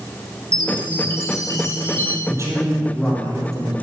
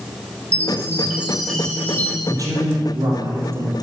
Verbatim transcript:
Jim Robb.